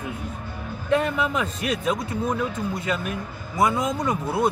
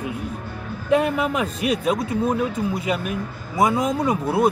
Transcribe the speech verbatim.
dai mama zviedza kuti muone kuti musha menyu mwana wamunoboroza